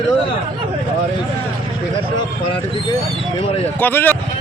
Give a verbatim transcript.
আর এই এখানটা পাড়াটি থেকে মেমারে যাচ্ছে কতজন